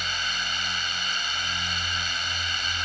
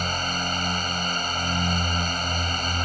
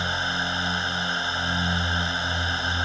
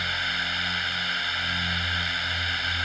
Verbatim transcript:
(no speech)